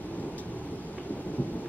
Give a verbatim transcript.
(no speech)